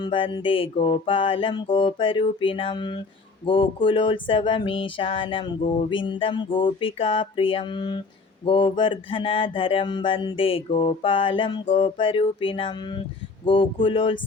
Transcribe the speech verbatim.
വന്ദേ ഗോപാലം ഗോപരൂപിണം ഗോകുലോത്സവമീശാനം ഗോവിന്ദം ഗോപികാപ്രിയം ഗോവർദ്ധനധരം വന്ദേ ഗോപാലം ഗോപരൂപിണം ഗോകുലോത്സവ